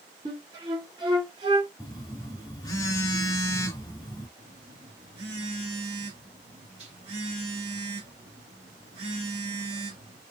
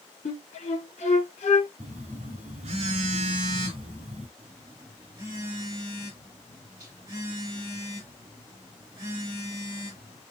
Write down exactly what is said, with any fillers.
(no speech)